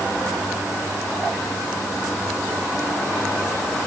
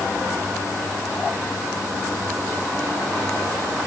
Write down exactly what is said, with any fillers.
(no speech)